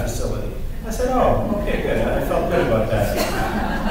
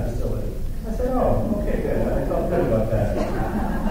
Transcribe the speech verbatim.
facility. I said, oh, okay, good. I felt good about that.